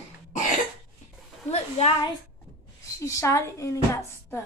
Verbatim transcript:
Look, guys, she shot it and it got stuck.